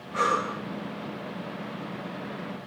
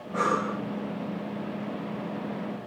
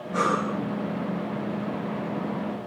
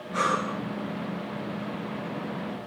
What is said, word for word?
(no speech)